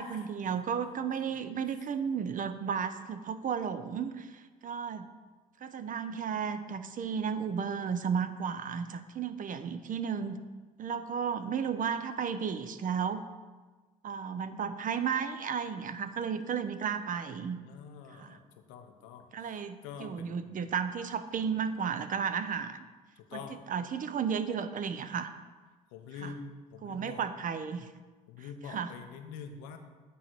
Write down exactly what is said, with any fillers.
คนเดียวก็ก็ไม่ได้ไม่ได้ขึ้นรถบัสเพราะกลัวหลงก็ก็จะนั่งแค่แท็กซี่นั่งอูเบอร์ซะมากกว่าจากที่หนึ่งไปอย่างอีกที่หนึ่งแล้วก็ไม่รู้ว่าถ้าไปบีชแล้วเออมันปลอดภัยไหมอะไรอย่างเงี้ยค่ะก็เลยก็เลยไม่กล้าไปอ่าค่ะถูกต้องถูกต้องก็เลยก็เป็นอยู่อยู่อยู่ตามที่ช้อปปิ้งมากกว่าแล้วก็ร้านอาหารคนถูกต้องที่เอ่อที่ที่คนเยอะๆอะไรอย่างเงี้ยค่ะผมลืค่ะมผมกลัวไม่ลืมบอกปลอดภัยผมลืมบอกค่ะไปนิดนึงว่า